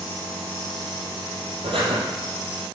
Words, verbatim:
(no speech)